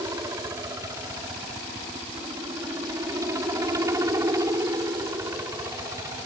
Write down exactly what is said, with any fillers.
(no speech)